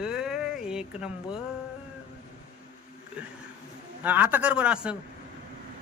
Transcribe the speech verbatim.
एक नंबर. आता कर बरं असं.